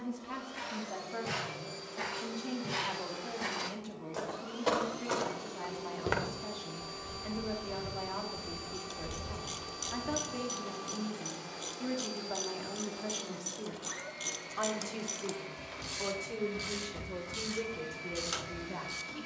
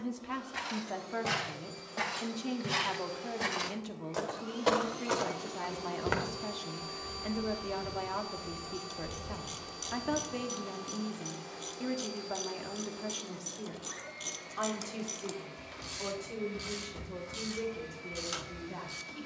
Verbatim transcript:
His past since I first came, and changes have occurred in the interval which lead me free to exercise my own discretion, and to let the autobiography speak for itself. I felt vaguely uneasy, irritated by my own depression of spirits. I am too stupid, or too impatient, or too wicked to be able to do that. Keep